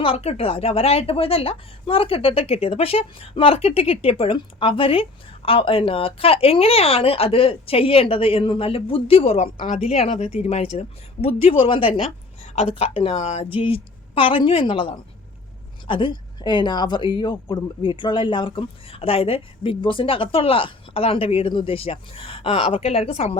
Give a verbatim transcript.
നറുക്കിട്ടത്. അവർ അവരായിട്ട് പോയതല്ല, നറുക്കിട്ടിട്ട് കിട്ടിയത്. പക്ഷെ നറുക്കിട്ട് കിട്ടിയപ്പോഴും അവർ പിന്നെ എങ്ങനെയാണ് അത് ചെയ്യേണ്ടത് എന്ന് നല്ല ബുദ്ധിപൂർവ്വം, അതിലെയാണ് അത് തീരുമാനിച്ചത്, ബുദ്ധിപൂർവ്വം തന്നെ അത് ജീ പറഞ്ഞു എന്നുള്ളതാണ്. അത് പിന്നെ അവർ ഈ കുടുംബ വീട്ടിലുള്ള എല്ലാവർക്കും, അതായത് ബിഗ് ബോസിൻ്റെ അകത്തുള്ള അതാണ് വീടെന്ന് ഉദ്ദേശിച്ച അവർക്കെല്ലാവർക്കും സമ്മതം